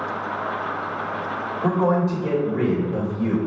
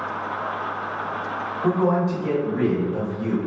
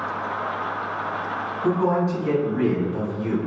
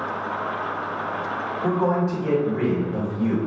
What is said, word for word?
We're going to get rid of you.